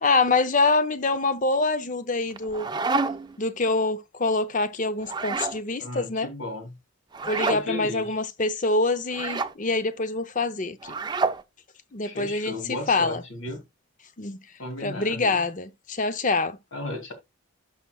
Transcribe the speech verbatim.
Ah, mas já me deu uma boa ajuda aí do, do que eu colocar aqui alguns pontos de vistas, Ah, que né? bom. Vou ligar Fico para mais feliz. algumas pessoas e, e aí depois vou fazer aqui. Depois a gente Fechou. se Boa fala. sorte, viu? Pra- Combinado. Obrigada. Tchau, tchau. Falou, tchau.